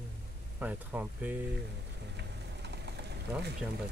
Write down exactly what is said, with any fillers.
Ouais, trempé, être, euh, bien battu.